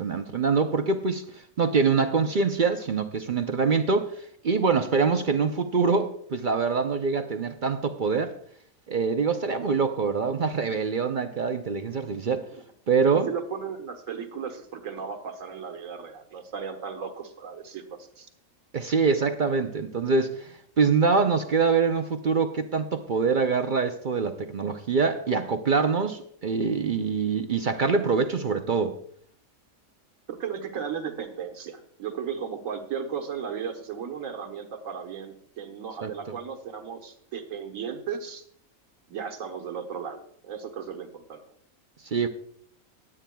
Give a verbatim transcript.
entrenando, porque pues no tiene una conciencia, sino que es un entrenamiento. Y bueno, esperemos que en un futuro, pues la verdad no llegue a tener tanto poder. Eh, digo, estaría muy loco, ¿verdad? Una rebelión acá de inteligencia artificial, pero... Si lo ponen en las películas es porque no va a pasar en la vida real, no estarían tan locos para decir cosas. Sí, exactamente. Entonces, pues nada, nos queda ver en un futuro qué tanto poder agarra esto de la tecnología y acoplarnos eh, y, y sacarle provecho sobre todo. Creo que no hay que crearle dependencia. Yo creo que como cualquier cosa en la vida, si se vuelve una herramienta para bien, que no, de la cual no seamos dependientes, ya estamos del otro lado. Eso creo que es lo importante. Sí.